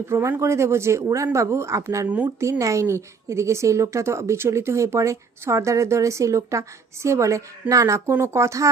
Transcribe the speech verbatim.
প্রমাণ করে দেব যে উড়ানবাবু আপনার মূর্তি নেয়নি। এদিকে সেই লোকটা তো বিচলিত হয়ে পড়ে, সর্দারের দরে সেই লোকটা। সে বলে, না না কোনো কথা